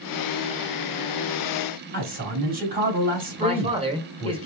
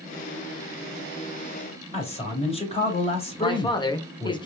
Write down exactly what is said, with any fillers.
I saw him in Chicago last spring. My father is